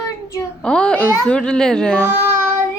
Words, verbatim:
Aa, özür dilerim.